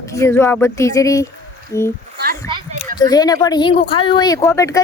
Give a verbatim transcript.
જો આ બધી જરી તો જેને પણ હિંગુ ખાવી હોય એ કોમેન્ટ